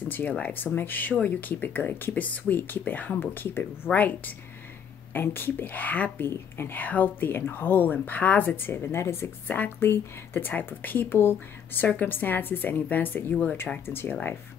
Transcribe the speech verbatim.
into your life. So make sure you keep it good, keep it sweet, keep it humble, keep it right, and keep it happy and healthy and whole and positive. And that is exactly the type of people, circumstances, and events that you will attract into your life.